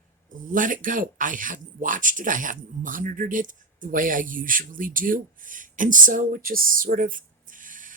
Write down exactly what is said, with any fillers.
let it go. I hadn't watched it. I hadn't monitored it the way I usually do. And so it just sort of,